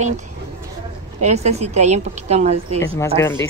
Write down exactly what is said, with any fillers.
veinte. Pero esta sí trae un poquito más de... Es más grande.